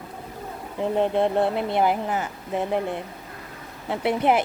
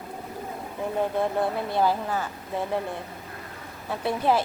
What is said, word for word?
เดินเลยเดินเลยไม่มีอะไรข้างหน้าเดินได้เลยมันเป็นแค่